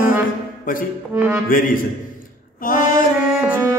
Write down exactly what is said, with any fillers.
પછી વેરિએશન